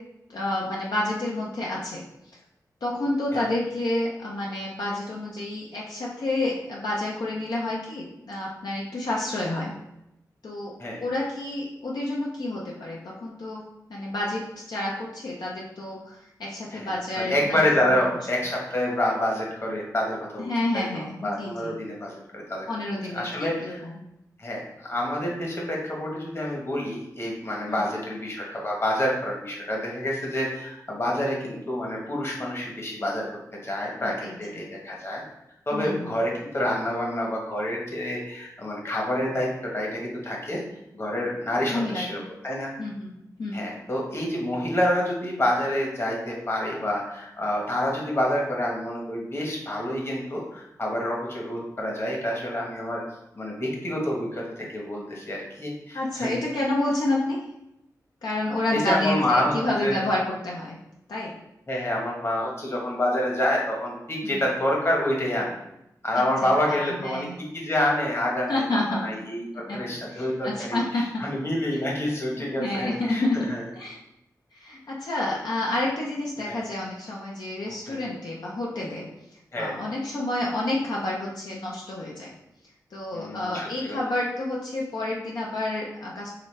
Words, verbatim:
আ মানে বাজেটের মধ্যে আছে। তখন তো হ্যাঁ। তাদেরকে আ মানে বাজেট অনুযায়ী একসাথে আ বাজার করে নিলে হয় কি? আ আপনার একটু সাশ্রয় হয়। তো হ্যাঁ। ওরা কি ওদের জন্য কি হতে পারে? তখন তো মানে বাজেট যারা করছে তাদের তো একসাথে হ্যাঁ, বাজার মানে মানে একবারে যারা করা কষ্ট। এক সপ্তাহে বা বাজেট করে তাদের কথা হ্যাঁ, বলছেন, তাই হ্যাঁ, তো? হ্যাঁ। বা জি, জি। পনেরো দিনে বাজেট করে তাদের কথা পনেরো বলছেন। দিনে জি, আসলে এরকম। হ্যাঁ, আমাদের দেশের প্রেক্ষাপটে যদি আমি বলি, এই মানে হুম। বাজেটের বিষয়টা বা বাজার করার বিষয়টা, দেখা গেছে যে আ বাজারে কিন্তু মানে পুরুষ মানুষই বেশি বাজার করতে যায়। প্রায় জি, ক্ষেত্রে জি। এটাই দেখা যায়। তবে হুম, হুম। ঘরে কিন্তু রান্না-বান্না বা ঘরের যে আ মানে খাবারের দায়িত্বটা এটা কিন্তু থাকে ঘরের নারী সদস্যের মহিলাদের। উপর, তাই না? হুম, হুম। হুম, হুম। হ্যাঁ, তো এই যে মহিলারা যদি বাজারে যাইতে পারে বা আ তারা যদি বাজার করে, আমি মনে করি বেশ ভালোই কিন্তু খাবারের অপচয় রোধ করা যায়। এটা আসলে আমি আমার মানে ব্যক্তিগত অভিজ্ঞতা থেকে বলতেছি আরকি। আচ্ছা, এটা কেন বলছেন আপনি? কারণ ওরা এই যে জানে আমার যে মা কিভাবে হচ্ছে ব্যবহার করতে হয়, তাই? হ্যাঁ, হ্যাঁ, আমার মা হচ্ছে যখন বাজারে যায় তখন ঠিক হুম, যেটা হুম। দরকার ওইটাই আনে। আর আমার আচ্ছা, বাবা আচ্ছা। গেলে তো মানে হ্যাঁ। কি, কি যে আনে আগানাই মাথা নাই। এই তরকারির সাথে ওই আচ্ছা। তরকারি মানে মিলেই না কিছু। ঠিক আছে? হ্যাঁ। হ্যাঁ, আচ্ছা, আ আরেকটা জিনিস দেখা হ্যাঁ, যায় অনেক সময় যে হ্যাঁ, রেস্টুরেন্টে বা হোটেলে আ হ্যাঁ, অনেক সময় অনেক খাবার হচ্ছে নষ্ট হয়ে যায়। তো হ্যাঁ, আ এই সত্যি কথা। খাবার তো হচ্ছে পরের দিন আবার আ কাস